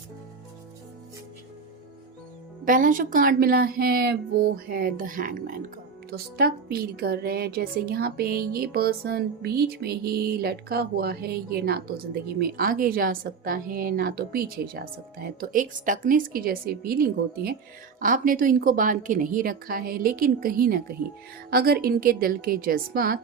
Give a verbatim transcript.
पहला जो कार्ड मिला है वो है द हैंगमैन का। तो स्टक फील कर रहे हैं, जैसे यहाँ पे ये पर्सन बीच में ही लटका हुआ है। ये ना तो ज़िंदगी में आगे जा सकता है ना तो पीछे जा सकता है। तो एक स्टकनेस की जैसी फीलिंग होती है। आपने तो इनको बांध के नहीं रखा है, लेकिन कहीं ना कहीं अगर इनके दिल के जज्बात